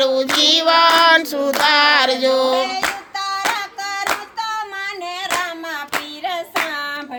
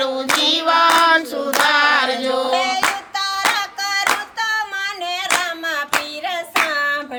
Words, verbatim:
જીવન સુધારજો.